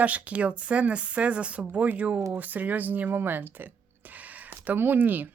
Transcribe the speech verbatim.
шкіл, це несе за собою серйозні моменти. Тому ні.